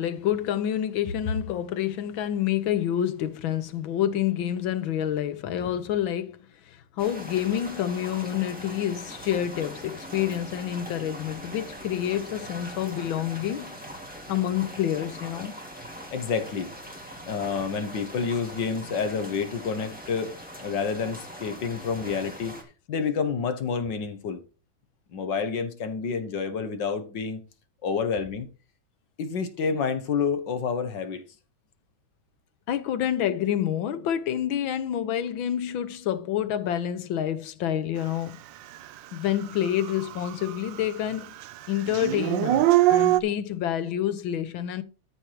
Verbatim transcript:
Like good communication and cooperation can make a huge difference both in games and real life. I also like how gaming communities share tips, experience, and encouragement, which creates a sense of belonging among players, you know. Exactly. Uh, when people use games as a way to connect uh, rather than escaping from reality, they become much more meaningful. Mobile games can be enjoyable without being overwhelming if we stay mindful of our habits. I couldn't agree more, but in the end, mobile games should support a balanced lifestyle, you know. When played responsibly, they can entertain and teach values, lesson, and